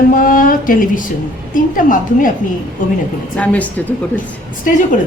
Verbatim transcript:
Cinema, television তিনটা মাধ্যমে আপনি অভিনয় করেছেন। আমি স্টেজে করেছি। স্টেজে করে